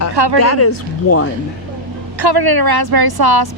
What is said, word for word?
Covered that in, is one. Covered in a raspberry sauce,